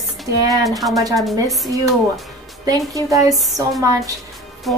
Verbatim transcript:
understand how much I miss you. Thank you guys so much